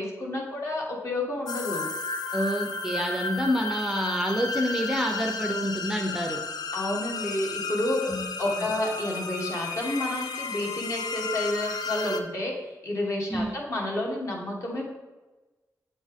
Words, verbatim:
వేసుకున్నా కూడా ఉపయోగం ఉండదు. ఓకే. అదంతా మన ఆలోచన మీదే ఆధారపడి ఉంటుందంటారు. అవునండి. ఇప్పుడు ఒక ఎనభై శాతం మనకి బ్రీతింగ్ ఎక్సర్‌సైజెస్ వల్ల ఉంటే, హ్మ్. ఇరవై శాతం మనలోని నమ్మకమే